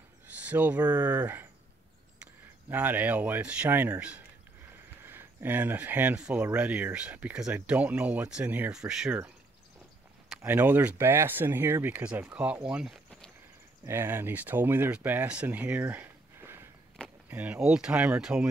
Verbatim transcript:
silver, not alewives, shiners, and a handful of red ears, because I don't know what's in here for sure. I know there's bass in here because I've caught one, and he's told me there's bass in here, and an old timer told me